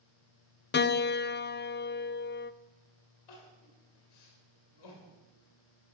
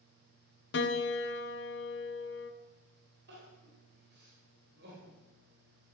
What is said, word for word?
(no speech)